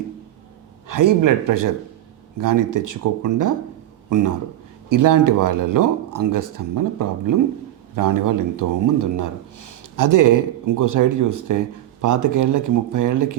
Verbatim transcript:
High blood pressure కానీ తెచ్చుకోకుండా ఉన్నారు. ఇలాంటి వాళ్ళలో అంగస్తంభన ప్రాబ్లం రాని వాళ్ళు ఎంతోమంది ఉన్నారు. అదే ఇంకో సైడ్ చూస్తే పాతికేళ్లకి ముప్పై ఏళ్ళకి